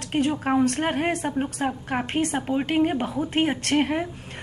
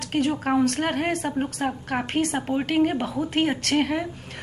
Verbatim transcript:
के जो काउंसलर हैं सब लोग सब काफ़ी सपोर्टिंग है, बहुत ही अच्छे हैं।